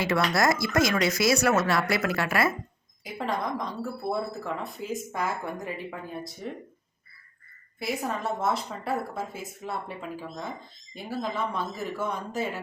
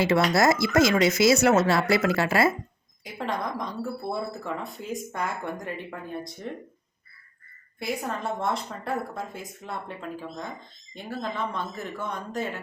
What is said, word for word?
பண்ணிட்டு வாங்க. இப்போ என்னுடைய ஃபேஸில் உங்களுக்கு நான் அப்ளை பண்ணி காட்டுறேன். இப்போ நம்ம அங்கே போகிறதுக்கான ஃபேஸ் பேக் வந்து ரெடி பண்ணியாச்சு. ஃபேஸை நல்லா வாஷ் பண்ணிட்டு அதுக்கப்புறம் ஃபேஸ் ஃபுல்லாக அப்ளை பண்ணிக்கோங்க. எங்கெங்கெல்லாம் மங்கு இருக்கோ அந்த இடம்